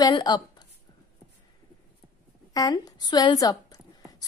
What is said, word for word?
swell up and swells up.